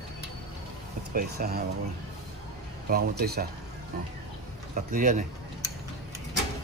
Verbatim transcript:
Ito pa isa, hawak ko. Hawak mo ito isa. Oh. Tatlo yan eh.